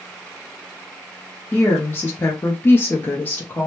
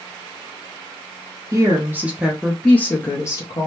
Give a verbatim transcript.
Here, Missus Pepper, be so good as to call